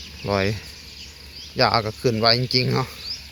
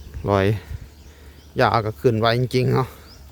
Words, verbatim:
รอยยาก็ขึ้นไว้จริงๆเนาะ